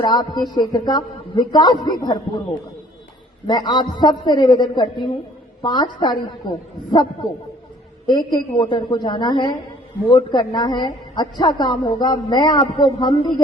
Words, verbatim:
आपके क्षेत्र का विकास भी भरपूर होगा। मैं आप सबसे निवेदन करती हूँ, पांच तारीख को सबको एक एक वोटर को जाना है, वोट करना है, अच्छा काम होगा। मैं आपको हम भी